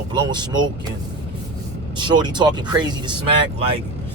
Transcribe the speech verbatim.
blowing smoke and shorty talking crazy to Smack. Like,